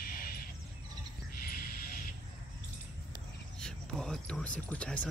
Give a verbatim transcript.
ये बहुत दूर से कुछ ऐसा